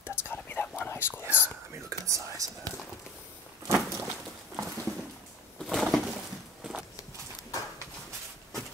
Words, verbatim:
That's gotta be that one high school. Yeah, I mean, look at the size of that.